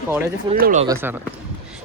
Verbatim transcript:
College full വ്ളോഗേഴ്സാണ്.